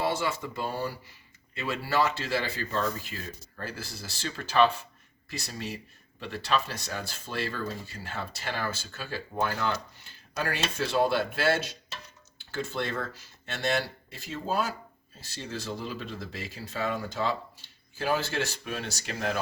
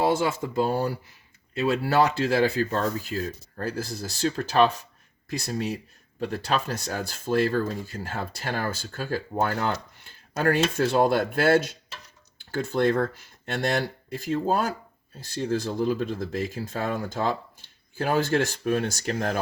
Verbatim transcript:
falls off the bone. It would not do that if you barbecued it, right? This is a super tough piece of meat, but the toughness adds flavor when you can have ten hours to cook it. Why not? Underneath, there's all that veg, good flavor. And then if you want, you see there's a little bit of the bacon fat on the top. You can always get a spoon and skim that off.